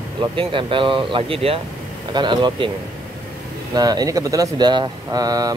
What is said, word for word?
locking, tempel lagi dia akan unlocking. Nah, ini kebetulan sudah uh,